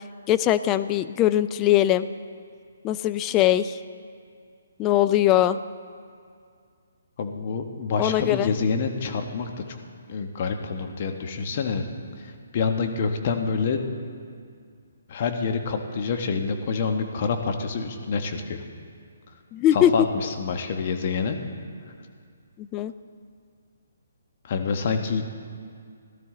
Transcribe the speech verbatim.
Geçerken bir görüntüleyelim. Nasıl bir şey? Ne oluyor? Abi bu Ona başka bir göre. gezegene çarpmak da çok e, garip olur diye düşünsene. Bir anda gökten böyle her yeri kaplayacak şekilde kocaman bir kara parçası üstüne çöküyor. Kafa atmışsın başka bir gezegene. Hı hı. Hani böyle sanki